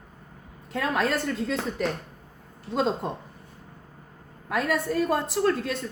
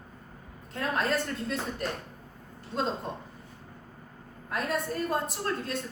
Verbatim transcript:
걔랑 마이너스를 비교했을 때 누가 더 커? 마이너스 일과 축을 비교했을